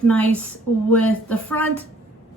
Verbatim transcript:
nice with the front